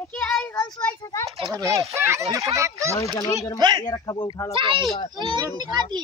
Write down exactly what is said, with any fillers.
ये रखा वो उठा लो।